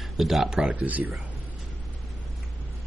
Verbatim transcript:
the dot product is zero.